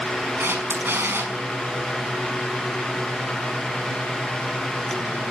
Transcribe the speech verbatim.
(no speech)